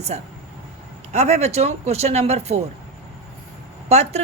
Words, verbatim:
Answer. अब है बच्चों क्वेश्चन नंबर फोर। पत्र